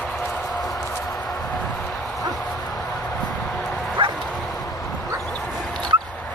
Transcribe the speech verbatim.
(no speech)